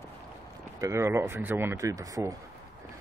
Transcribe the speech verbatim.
but there are a lot of things I want to do before